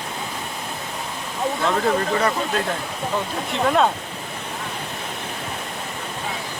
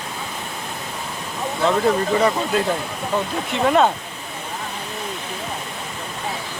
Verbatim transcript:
ভিডিওটা করে দেখাই, দেখবে না।